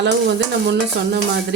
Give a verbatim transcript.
அளவு வந்து நம்ம முன்ன சொன்ன மாதிரி